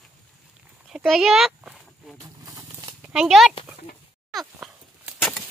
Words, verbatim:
Satu lagi, Mak. Lanjut.